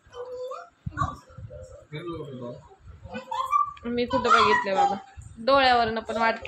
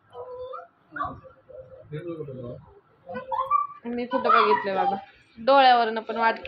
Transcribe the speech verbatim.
मी कुठं बघितलंय बाबा, डोळ्यावरनं पण वाटत.